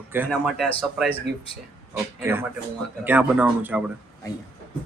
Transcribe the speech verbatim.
Okay, એના માટે આ સરપ્રાઈઝ ગિફ્ટ છે. ઓકે, એના માટે હું આ ક્યાં બનાવવાનું છે આપણે? અહીંયા.